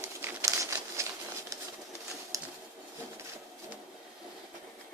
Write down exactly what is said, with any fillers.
(no speech)